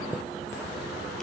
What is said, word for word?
(no speech)